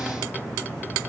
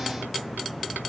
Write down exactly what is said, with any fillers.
(no speech)